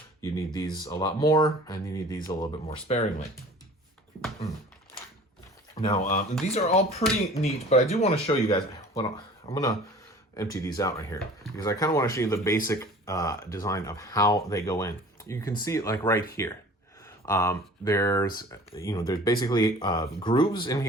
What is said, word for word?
You need these a lot more, and you need these a little bit more sparingly. Mm. Now, um, these are all pretty neat, but I do want to show you guys. Well, I'm going to empty these out right here because I kind of want to show you the basic uh, design of how they go in. You can see it like right here. Um, there's, you know, there's basically uh, grooves in here.